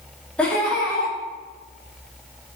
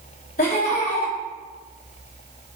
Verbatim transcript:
(no speech)